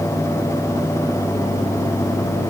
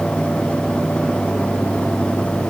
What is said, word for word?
(no speech)